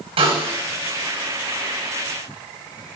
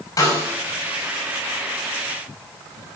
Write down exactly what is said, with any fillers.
(no speech)